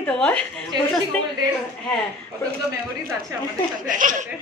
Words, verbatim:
তোমার হ্যাঁ, প্রচন্ড মেমোরিজ আছে আমাদের সাথে একসাথে।